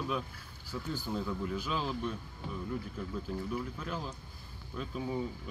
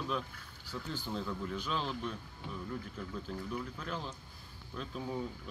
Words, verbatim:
Соответственно, это были жалобы, люди как бы это не удовлетворяло, поэтому